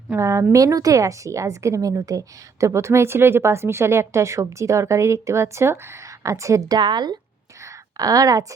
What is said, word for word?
মেনুতে আসি, আজকের মেনুতে। তো প্রথমেই ছিল এই যে পাঁচমিশালি একটা সবজি তরকারি দেখতে পাচ্ছ, আছে ডাল আর আছে